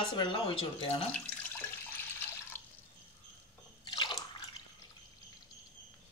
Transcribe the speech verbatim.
Glass വെള്ളം ഒഴിച്ചു കൊടുക്കുകയാണ്.